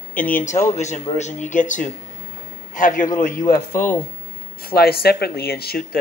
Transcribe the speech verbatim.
In the Intellivision version, you get to have your little U F O fly separately and shoot the